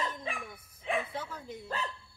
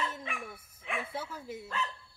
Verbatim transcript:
los, los ojos de,